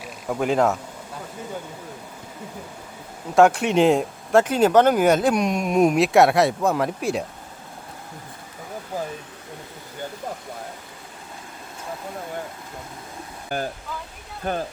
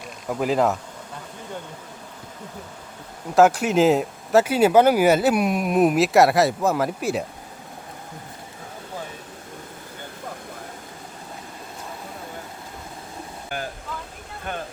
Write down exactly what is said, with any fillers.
เอาไปเลยนะตาคลีเนี่ยตาคลีเนี่ยป้าน้องมีอะไรหมูมีการใครเพราะว่ามันปิดอ่ะเออ